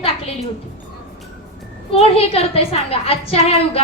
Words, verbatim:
टाकलेली होती. कोण हे करतंय सांगा आजच्या ह्या युगात?